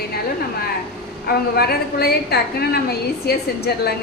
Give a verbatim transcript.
நம்ம அவங்க வர்றதுக்குள்ளேயே டக்குன்னு நம்ம ஈஸியாக செஞ்சிடலாங்க.